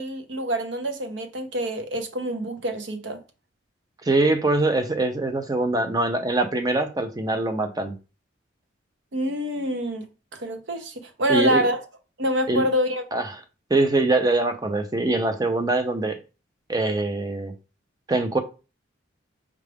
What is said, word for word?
lugar en donde se meten que es como un búnkercito. Sí, por eso es, es, es la segunda. No, en la, en la primera hasta el final lo matan. Mm, creo que sí. Bueno, la Y, verdad, no me y- acuerdo bien. ah, sí, sí, ya, ya, ya me acordé, sí. Y en la segunda es donde eh, se encuentra